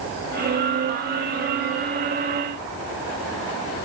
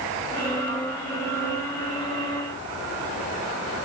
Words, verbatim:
(no speech)